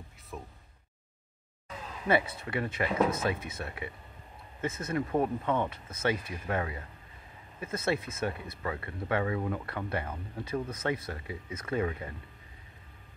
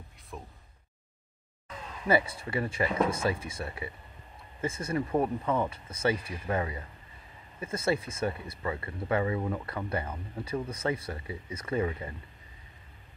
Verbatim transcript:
full. Next, we're going to check the safety circuit. This is an important part of the safety of the barrier. If the safety circuit is broken, the barrier will not come down until the safe circuit is clear again.